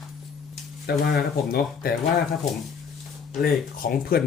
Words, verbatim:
แต่ว่าครับผมเนาะแต่ว่าครับผมเลขของเพื่อน